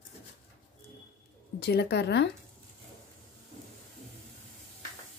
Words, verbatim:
జీలకర్ర,